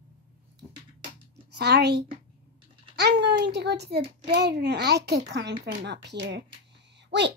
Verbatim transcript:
Sorry. I'm going to go to the bedroom. I could climb from up here. Wait,